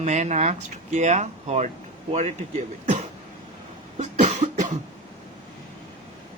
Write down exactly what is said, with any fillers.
Man asked Kia hot. পরে ঠিক হবে।